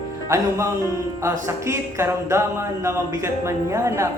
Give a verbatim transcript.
Anumang uh, sakit, karamdaman na mabigat man niya na